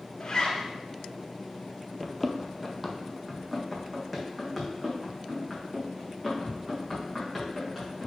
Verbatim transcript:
(no speech)